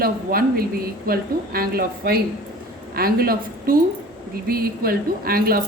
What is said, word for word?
of one will be equal to angle of five. Angle of two will be equal to angle of